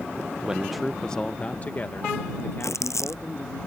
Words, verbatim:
When the troop was all got together, the captain told them to